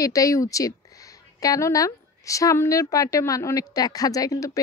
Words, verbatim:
এটাই উচিত, কেননা সামনের পার্টে মান অনেক দেখা যায় কিন্তু